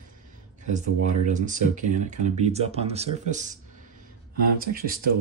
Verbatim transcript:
because the water doesn't soak in. It kind of beads up on the surface. Uh, it's actually still